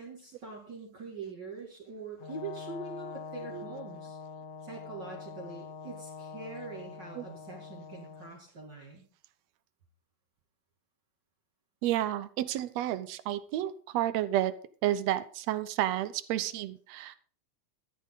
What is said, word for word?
stalking creators or even showing up at their homes. Psychologically, it's scary how obsession can cross the line. Yeah, it's intense. I think part of it is that some fans perceive